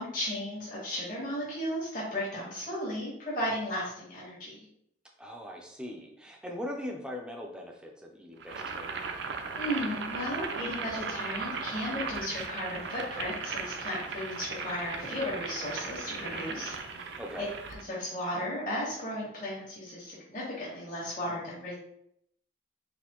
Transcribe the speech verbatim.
Chains of sugar molecules that break down slowly, providing lasting energy. Oh, I see. And what are the environmental benefits of eating vegetarian? Hmm, well, eating vegetarian can reduce your carbon footprint since plant foods require fewer resources to produce. It Okay. conserves water as growing plants uses significantly less water than raising.